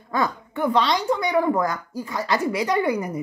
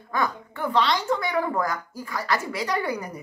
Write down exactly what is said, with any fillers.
아, 그 바인 토메로는 뭐야? 이 가, 아직 매달려 있는 애.